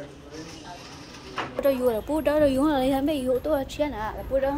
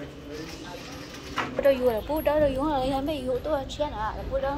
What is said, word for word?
Tôi vừa là bút đó rồi, vừa là em bị vụ tôi chia nè, bút đó.